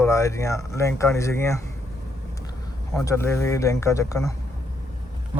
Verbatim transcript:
ਆਏ ਦੀਆਂ ਲਿੰਕਾਂ ਨਹੀਂ ਸੀਗੀਆਂ, ਹੁਣ ਚੱਲੇ ਸੀ ਲਿੰਕਾਂ ਚੱਕਣ।